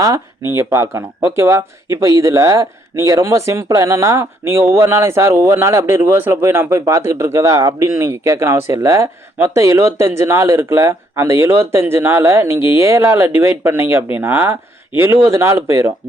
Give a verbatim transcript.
நீங்கள் பார்க்கணும். ஓகேவா? இப்போ இதில் நீங்கள் ரொம்ப சிம்பிளாக என்னென்னா, நீங்கள் ஒவ்வொரு நாளையும் சார் ஒவ்வொரு நாளும் அப்படியே ரிவர்ஸில் போய் நான் போய் பார்த்துக்கிட்டு இருக்கதா அப்படின்னு நீங்கள் கேட்கணும் அவசியம் இல்லை. மொத்தம் எழுபத்தஞ்சு நாள் இருக்குல்ல, அந்த எழுபத்தஞ்சு நாளை நீங்கள் ஏழால் டிவைட் பண்ணிங்க அப்படின்னா எழுபது நாள் போயிடும்.